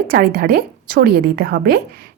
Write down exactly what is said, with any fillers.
চারিধারে ছড়িয়ে দিতে হবে।